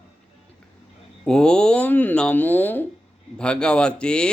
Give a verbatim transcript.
ఓం నమో భగవతే